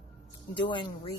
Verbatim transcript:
doing re